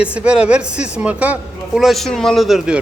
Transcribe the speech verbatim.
beraber Sismak'a ulaşılmalıdır diyor.